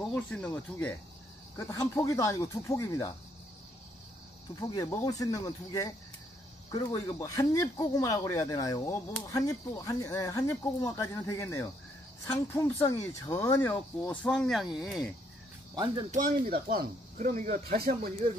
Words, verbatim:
먹을 수 있는 거 두 개. 그것도 한 포기도 아니고 두 포기입니다. 두 포기에 먹을 수 있는 건 두 개. 그리고 이거 뭐 한입 고구마라고 그래야 되나요? 뭐 한입 한 예, 한입 고구마까지는 되겠네요. 상품성이 전혀 없고 수확량이 완전 꽝입니다. 꽝. 그럼 이거 다시 한번 이걸